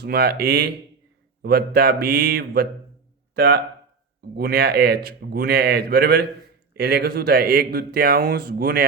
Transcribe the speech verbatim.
માં એ વત્તા બી વત્તા ગુણ્યા એચ ગુણ્યા એચ બરાબર. એટલે કે શું થાય? એક દૂત્યાંશ ગુણ્યા